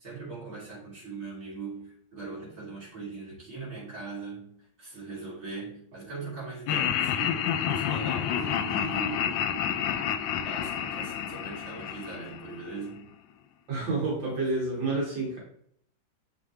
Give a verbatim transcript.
Sempre bom conversar contigo, meu amigo. Agora eu vou ter que fazer umas coisinhas aqui na minha casa. Preciso resolver. Mas eu quero trocar mais ideia contigo. Vou te mandar um vídeo só pra gente dar uma risada depois, beleza? Opa, beleza. Manda sim, cara.